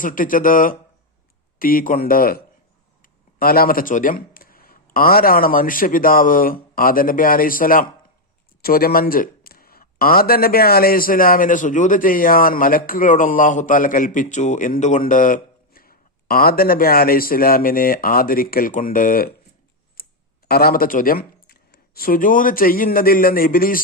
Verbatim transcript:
സൃഷ്ടിച്ചത്? തീ കൊണ്ട്. നാലാമത്തെ ചോദ്യം, ആരാണ് മനുഷ്യപിതാവ്? ആദം നബി അലൈഹിസ്സലാം. ചോദ്യം അഞ്ച്, ആദം നബി അലൈഹിസ്സലാമിന് സുജൂദ് ചെയ്യാൻ മലക്കുകളോട് അല്ലാഹു തആല കൽപ്പിച്ചു. എന്തുകൊണ്ട്? ആദം നബി അലൈഹിസ്സലാമിനെ ആദരിക്കൽ കൊണ്ട്. ആറാമത്തെ ചോദ്യം, സുജൂദ് ചെയ്യുന്നതിൽ നിന്ന് ഇബ്ലീസ്